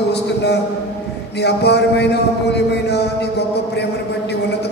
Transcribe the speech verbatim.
వస్తున్న నీ అపారమైన అమూల్యమైన నీ గొప్ప ప్రేమను బట్టి ఉన్నత